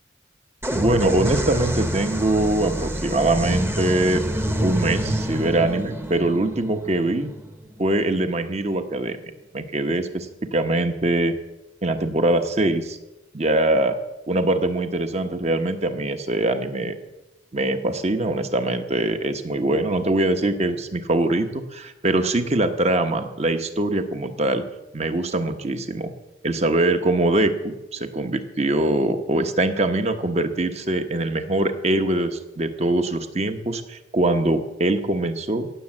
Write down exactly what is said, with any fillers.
Bueno, honestamente tengo aproximadamente un mes sin ver anime, pero el último que vi fue el de My Hero Academia. Me quedé específicamente en la temporada seis, ya una parte muy interesante. Realmente a mí ese anime me fascina, honestamente es muy bueno. No te voy a decir que es mi favorito, pero sí que la trama, la historia como tal, me gusta muchísimo. El saber cómo Deku se convirtió o está en camino a convertirse en el mejor héroe de, de todos los tiempos cuando él comenzó